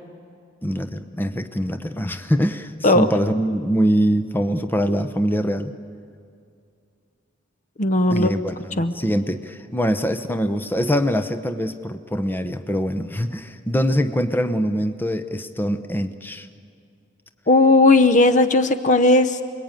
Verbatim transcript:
Inglaterra, en efecto, Inglaterra. Es un No, palacio muy famoso para la familia real. no lo he Eh, bueno, escuchado. siguiente. Bueno, esta, esta me gusta. Esta me la sé tal vez por, por mi área, pero bueno. ¿Dónde se encuentra el monumento de Stonehenge? Uy, esa yo sé cuál es.